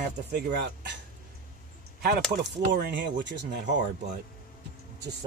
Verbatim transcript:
I have to figure out how to put a floor in here, which isn't that hard, but just